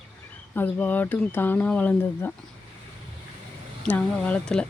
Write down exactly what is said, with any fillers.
அது பாட்டுக்கு தானாக வளர்ந்தது தான், நாங்கள் வளர்த்தல.